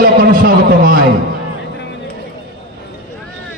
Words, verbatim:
కొనసాగుతున్నాయి.